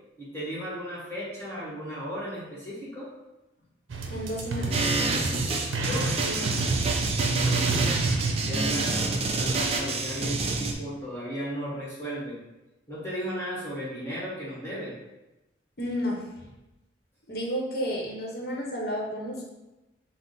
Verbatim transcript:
¿Y te dijo alguna fecha, alguna hora en específico? En dos minutos. Todavía no resuelve. ¿No te dijo nada sobre el dinero que nos debe? No. Dijo que en dos semanas hablaba con nosotros.